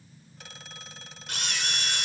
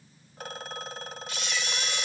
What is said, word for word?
(no speech)